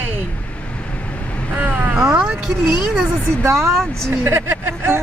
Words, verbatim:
Ah, que linda essa cidade!